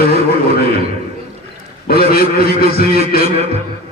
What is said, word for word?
हो रहे हैं। मतलब एक तरीके से ये कैंप